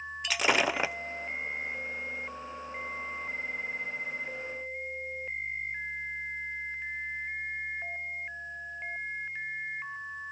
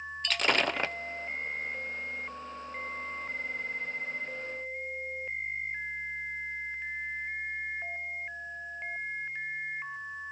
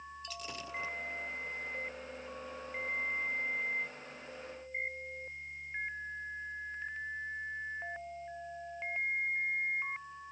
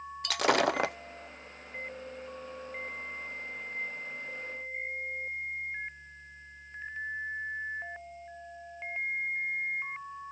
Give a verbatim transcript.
(no speech)